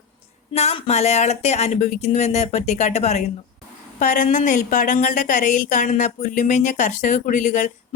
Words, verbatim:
നാം മലയാളത്തെ അനുഭവിക്കുന്നുവെന്ന് പൊറ്റക്കാട്ട് പറയുന്നു. പരന്ന നെൽപ്പാടങ്ങളുടെ കരയിൽ കാണുന്ന പുല്ലുമേഞ്ഞ കർഷക കുടിലുകൾ